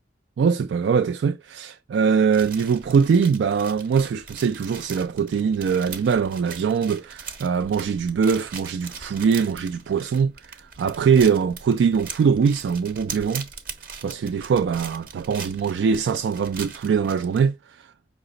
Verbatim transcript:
Oh, c'est pas grave, à tes souhaits. Euh, niveau protéines, ben, moi, ce que je conseille toujours, c'est la protéine euh, animale, hein, la viande, euh, manger du bœuf, manger du poulet, manger du poisson. Après, euh, en protéines en poudre, oui, c'est un bon complément. Parce que des fois, ben, t'as pas envie de manger cinq cents grammes de poulet dans la journée.